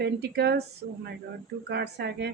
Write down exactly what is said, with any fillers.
Pentacles, oh my god, two cards आ गए।